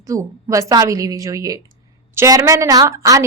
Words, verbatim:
વસ્તુ વસાવી લેવી જોઈએ. ચેરમેનના આ